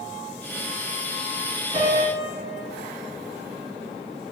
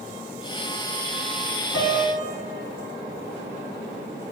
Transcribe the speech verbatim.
(no speech)